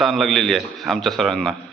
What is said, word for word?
तहान लागलेली आहे आमच्या सर्वांना.